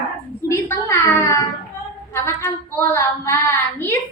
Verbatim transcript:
di tengah karena kan kolam manis